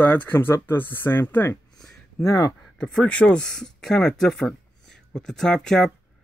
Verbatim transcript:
sides comes up, does the same thing. Now, the Freak Show's kind of different. With the top cap,